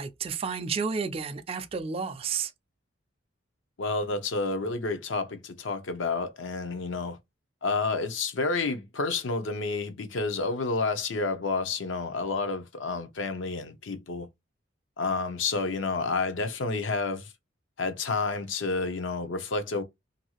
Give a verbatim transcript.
like to find joy again after loss? Well, that's a really great topic to talk about. And, you know, uh, it's very personal to me because over the last year, I've lost, you know, a lot of um, family and people. Um, so, you know, I definitely have had time to, you know, reflect o-